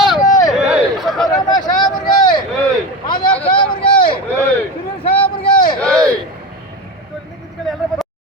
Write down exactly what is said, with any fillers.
ಸಾಹೇಬ್ರಿಗೆ